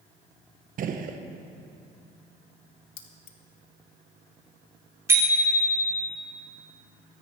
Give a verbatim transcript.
(no speech)